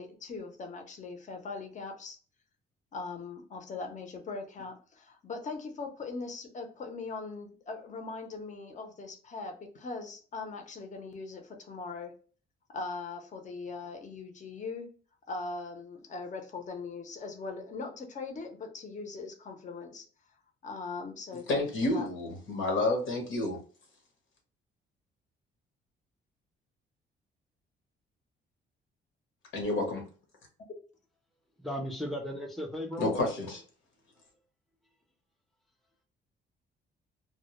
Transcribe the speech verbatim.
two of them actually, fair value gaps um, after that major breakout. But thank you for putting this, uh, putting me on, uh, reminding me of this pair, because I'm actually going to use it for tomorrow uh, for the uh, E U G U, um, uh, Redfold and News as well. Not to trade it, but to use it as confluence. Um, so thank, thank you, my love. Thank you. And you're welcome. Dom, you still got that X F A, bro? No questions.